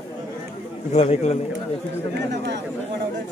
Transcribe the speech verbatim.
Iklan iklan.